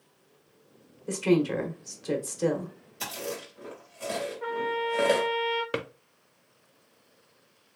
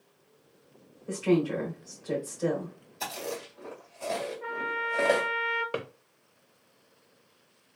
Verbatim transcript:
The stranger stood still.